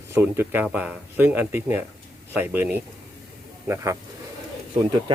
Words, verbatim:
ศูนย์จุดเก้า บาร์ซึ่งอันติสเนี่ยใส่เบอร์นี้นะครับ ศูนย์จุดเก้า